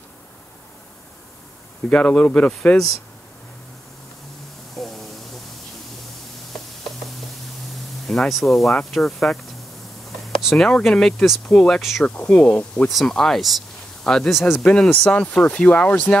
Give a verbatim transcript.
We got a little bit of fizz. A nice little laughter effect. So now we're going to make this pool extra cool with some ice. Uh, this has been in the sun for a few hours now.